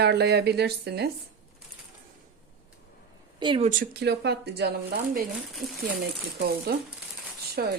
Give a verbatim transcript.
ayarlayabilirsiniz. Bir buçuk kilo patlıcanımdan benim iki yemeklik oldu. Şöyle